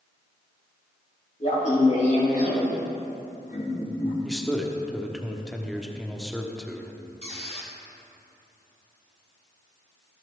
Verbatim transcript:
He stood it to the tune of ten years penal servitude.